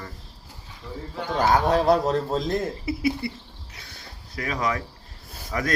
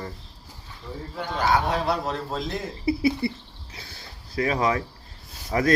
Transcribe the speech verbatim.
রাগ হয় আবার গরিব বললি সে হয়।